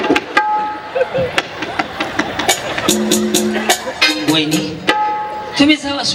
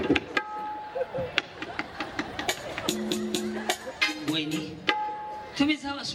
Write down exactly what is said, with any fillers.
वहिनी तुम्ही जावा